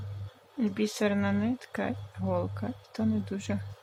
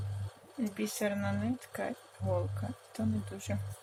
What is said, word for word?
бісерна нитка, голка, то не дуже